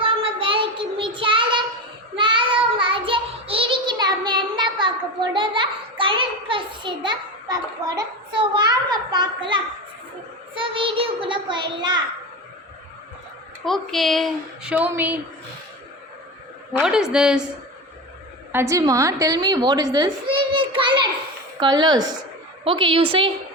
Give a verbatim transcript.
Okay, show me. What is this? Ajima, tell me what is this? Colors. Colors. Okay, you say.